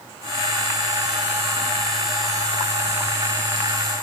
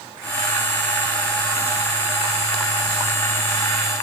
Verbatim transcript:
(no speech)